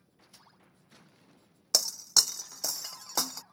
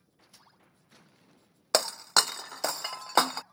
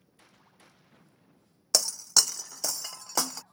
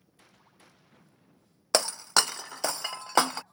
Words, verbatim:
(no speech)